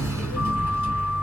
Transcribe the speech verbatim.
(no speech)